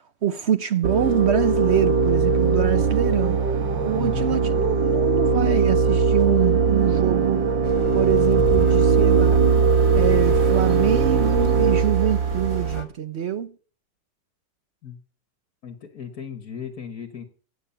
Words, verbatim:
O futebol brasileiro, por exemplo, o Brasileirão, o Ancelotti não, não, não vai assistir um, um jogo, por exemplo, de, sei lá, é, Flamengo e Juventude, entendeu? Hum, ente- Entendi, entendi, entendi.